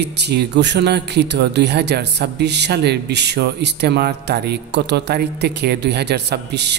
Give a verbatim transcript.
দিচ্ছি ঘোষণাকৃত দুই হাজার ছাব্বিশ সালের বিশ্ব ইজতেমার তারিখ কত তারিখ থেকে দুই হাজার ছাব্বিশ